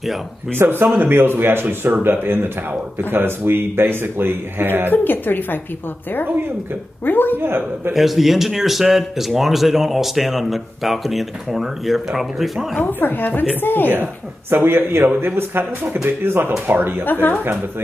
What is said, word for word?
Yeah. We, so some of the meals we actually served up in the tower because uh-huh. we basically had... You couldn't get thirty-five people up there. Oh, yeah, we could. Really? Yeah. But, as the engineer said, as long as they don't all stand on the balcony in the corner, you're probably fine. Oh, for heaven's sake. Yeah. So we, you know, it was kind of, it was like a, it was like a party up uh-huh. there kind of thing.